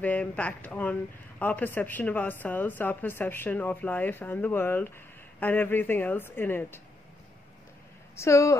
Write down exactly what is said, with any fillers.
impact on our perception of ourselves, our perception of life and the world and everything else in it. So